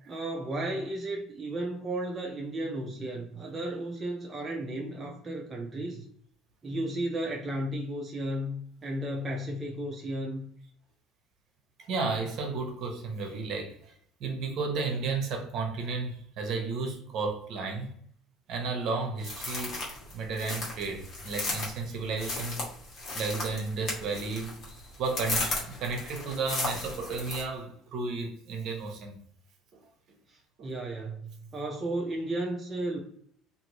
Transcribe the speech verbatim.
Uh, why is it even called the Indian Ocean? Other oceans aren't named after countries. You see the Atlantic Ocean and the Pacific Ocean. Yeah, it's a good question, Ravi. Like, it because the Indian subcontinent has a huge coastline and a long history Mediterranean trade. Like ancient civilization, like the Indus Valley, were con- connected to the Mesopotamia through I- Indian Ocean. Yeah, yeah. Uh, so Indians uh,